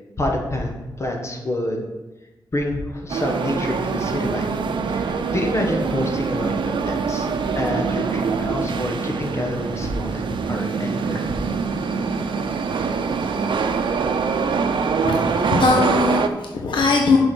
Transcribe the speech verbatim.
potted plants would bring some nature to the city life. Do you imagine hosting a lot of events at your dream house or keeping gatherings small or anywhere? Um, I